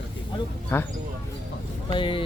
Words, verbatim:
ฮะไป